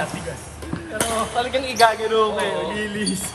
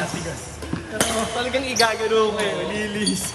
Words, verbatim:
Talagang igagano kayo, lilis.